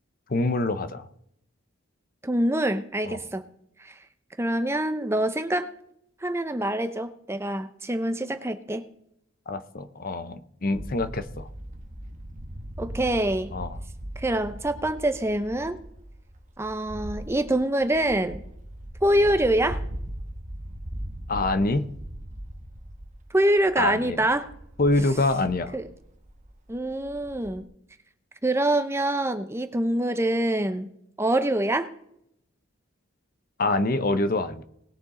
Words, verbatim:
동물로 하자. 동물? 어, 알겠어. 그러면 너 생각하면은 말해줘. 내가 질문 시작할게. 알았어. 어, 음, 생각했어. 오케이. 어, 그럼 첫 번째 질문. 어, 이 동물은 포유류야? 아니, 포유류가 아니야. 아니다. 포유류가 아니야. 그, 음, 그러면 이 동물은 어류야? 아니, 어류도 아니.